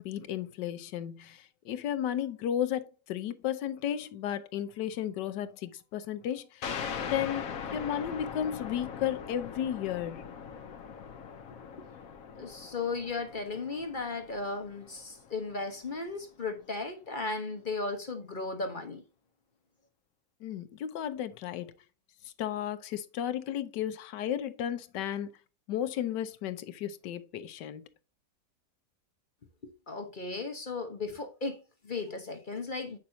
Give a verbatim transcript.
beat inflation. If your money grows at three percentage but inflation grows at six percentage, then your money becomes weaker every year. So you're telling me that um, s- investments protect and they also grow the money. Mm, you got that right. Stocks historically gives higher returns than most investments if you stay patient. Okay, so before it, wait a second, like